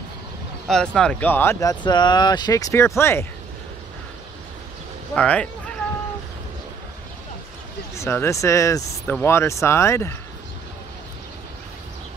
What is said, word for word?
Oh, that's not a god, that's a Shakespeare play. All right. So this is the water side.